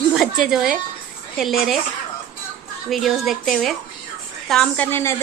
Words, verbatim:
बच्चे जो है खेल ले रहे वीडियोस देखते हुए, काम करने न